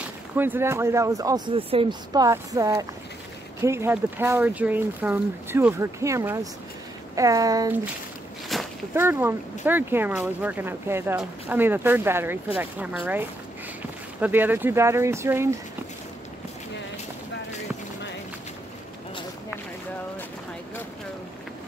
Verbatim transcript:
Coincidentally, that was also the same spots that Kate had the power drain from two of her cameras. And the third one, the third camera was working okay though. I mean the third battery for that camera, right? But the other two batteries drained? Yeah, the batteries in my uh, camera go, and my GoPro